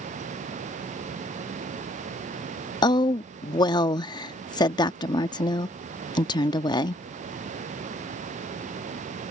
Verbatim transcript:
"Oh, well," said Doctor Martineau, and turned away.